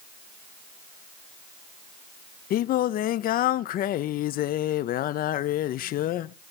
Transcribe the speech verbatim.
People think I'm crazy, but I'm not really sure.